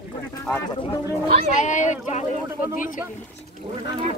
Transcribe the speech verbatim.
আচ্ছা